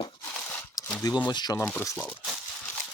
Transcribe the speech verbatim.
Дивимось, що нам прислали.